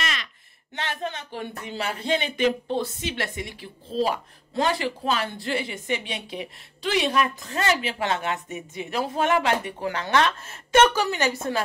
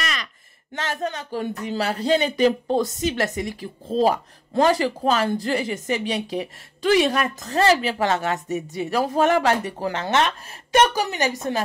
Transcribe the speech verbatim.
Nazana Kondima, rien n'est impossible à celui qui croit. Moi, je crois en Dieu et je sais bien que tout ira très bien par la grâce de Dieu. Donc voilà, Balde Konanga. Tant comme il a vu son